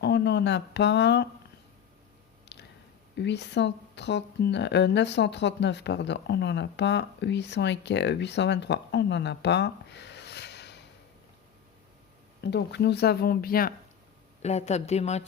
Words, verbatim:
On n'en a pas. huit cent trente-neuf, euh, neuf cent trente-neuf, pardon, on n'en a pas. huit cents et, huit cent vingt-trois, on n'en a pas. Donc nous avons bien la table des maths